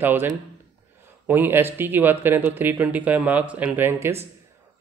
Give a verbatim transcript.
Thousand. वहीं S T की बात करें तो three twenty five marks and rank is